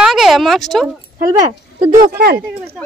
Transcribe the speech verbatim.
आ गया मार्क्स तो खेलबे तो दो खेल।